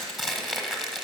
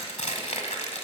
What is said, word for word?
(no speech)